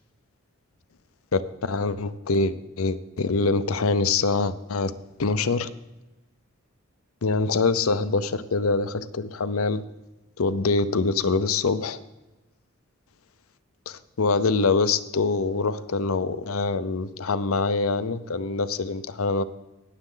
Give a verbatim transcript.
كانت عندي الامتحان الساعة اتناشر، يعني ساعة الساعة حداشر كده دخلت الحمام، اتوضيت وجيت صليت الصبح، وبعدين لبست ورحت أنا والامتحان معايا، يعني كان نفس الامتحان.